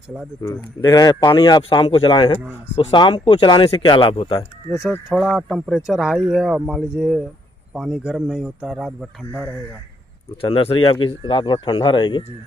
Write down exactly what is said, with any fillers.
चला देते हैं। देख रहे हैं पानी आप शाम को चलाए हैं। हाँ, तो शाम को चलाने से क्या लाभ होता है? जैसे थोड़ा टेम्परेचर हाई है और मान लीजिए पानी गर्म नहीं होता, रात भर ठंडा रहेगा। अच्छा, नर्सरी आपकी रात भर ठंडा रहेगी।